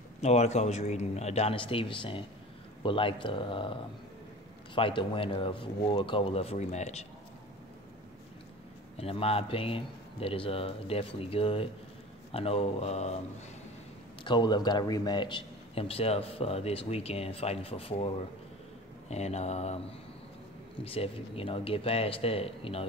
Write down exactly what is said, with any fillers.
No article I was reading, Adonis Stevenson would like to uh, fight the winner of Ward Kovalev rematch. And in my opinion, that is uh, definitely good. I know um, Kovalev got a rematch himself uh, this weekend, fighting for four, and um, he said, you know, get past that, you know.